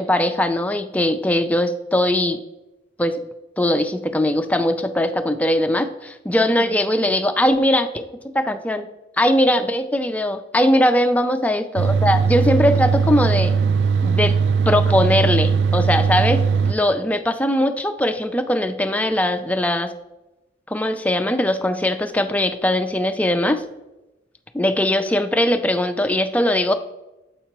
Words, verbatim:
pareja, ¿no? Y que, que yo estoy, pues tú lo dijiste, que me gusta mucho toda esta cultura y demás, yo no llego y le digo, ay, mira, escucha esta canción, ay, mira, ve este video, ay, mira, ven, vamos a esto. O sea, yo siempre trato como de, de proponerle, o sea, ¿sabes? Lo, me pasa mucho, por ejemplo, con el tema de las, de las, ¿cómo se llaman? De los conciertos que han proyectado en cines y demás, de que yo siempre le pregunto, y esto lo digo